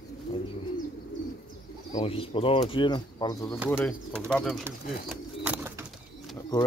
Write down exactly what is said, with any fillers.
Komu się spodobał film, palce do góry, pozdrawiam wszystkich.